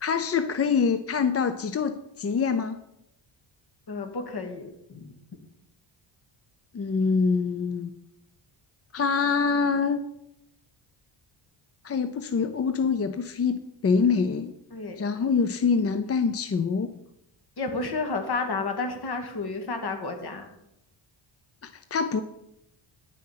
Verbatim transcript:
它是可以看到几昼几夜吗？呃，不可以。嗯，它它也不属于欧洲，也不属于北美，对，然后又属于南半球。也不是很发达吧，但是它属于发达国家。它不